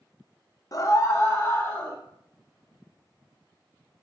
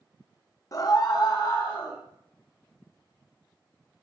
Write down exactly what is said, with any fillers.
(no speech)